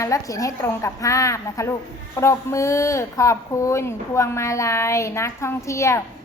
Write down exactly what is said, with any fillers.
แล้วเขียนให้ตรงกับภาพนะคะลูกปรบมือขอบคุณพวงมาลัยนักท่องเที่ยว